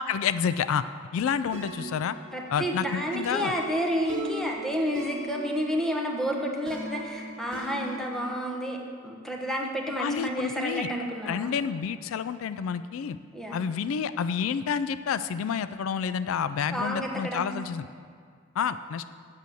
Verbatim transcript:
Correct. Exactly. ఆ! ఇలాంటివుంటాయి చూసారా? ఆహ్, ప్రతి నాకు ముఖ్యంగా దానికి అదే రీల్‌కి అదే మ్యూజిక్ విని విని ఏమన్నా బోర్ కొట్టిందా? లేకపోతే ఆహా! ఎంత బావుంది. ప్రతిదానికి పెట్టి మంచి అది పని కొన్ని కొన్ని చేశారన్నట్టు అనుకున్నారా? ట్రెండ్ అయిన బీట్స్ ఎలాగుంటాయంటే మనకి, యాహ్! అవి విని అవి ఏంటా అని చెప్పి ఆ సినిమా ఎతకడం, లేదంటే ఆ బ్యాక్‌గ్రౌండ్ సాంగ్ ఎతకడం చాలా ఎతకడం. సార్లు చేశాను. ఆ! నెక్స్ట్